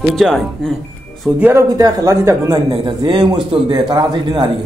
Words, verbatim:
বুঝছাই Saudi আরব কিতা খেলা যেটা গুণাই না এটা যে মস্তল দে তারা আজি দিন হারি